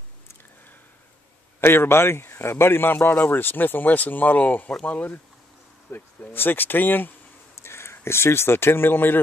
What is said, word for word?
Hey everybody, a buddy of mine brought over his Smith and Wesson model, what model is it? six ten. six ten. It shoots the ten millimeter